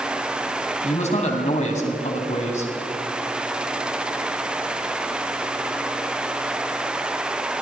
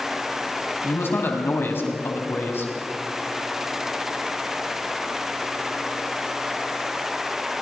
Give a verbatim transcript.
You must not have noise in public ways.